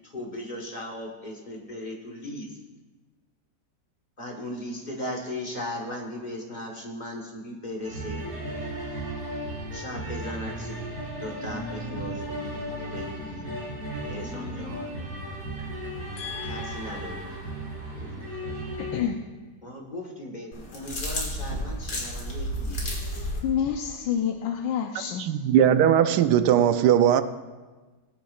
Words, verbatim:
تو به جا شهاب اسمت بره تو لیست، بعد اون لیست دسته شهروندی به اسم افشین منصوری برسه، شب بزنن سی دو تبه خیاز بدونی احسان جوان کسی نداره. ما گفتیم به امیدوارم شهروند شنونده خوبی. مرسی آقای افشین. گردم افشین دوتا مافیا با هم